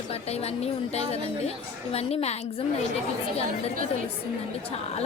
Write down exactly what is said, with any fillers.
But ఇవన్నీ ఉంటాయి కదండి. ఇవన్నీ మ్యాక్సిమం నైంటీ కిడ్స్కి అందరికీ తెలుస్తుందండి. చాలా